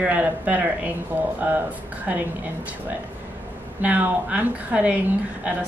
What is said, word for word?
you're at a better angle of cutting into it. Now I'm cutting at a